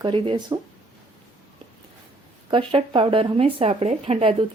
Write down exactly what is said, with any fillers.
કરી દેશું. Custard powder હંમેશા આપણે ઠંડા દૂધ